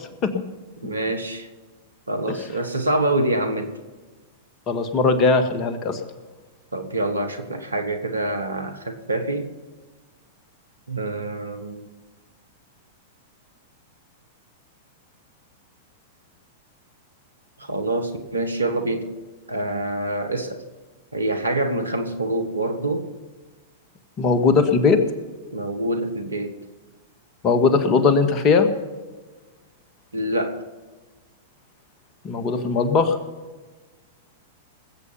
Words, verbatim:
ماشي خلاص، بس صعبة أوي دي يا عم انت. خلاص المرة الجاية هخليها لك أسهل. طب يلا أشوف لك حاجة كده خفافي. أم، خلاص ماشي يلا بينا. آه اسأل. هي حاجة من خمس حروف برضه. موجودة في البيت؟ موجودة في البيت. موجودة في الأوضة اللي أنت فيها؟ لا. موجودة في المطبخ؟